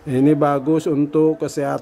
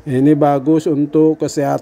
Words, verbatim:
Ini bagus untuk kesehatan.